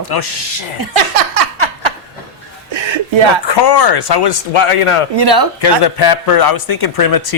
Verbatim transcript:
Oh shit. Yeah. Of course. I was, well, you know. You know? Because the pepper, I was thinking prima tea.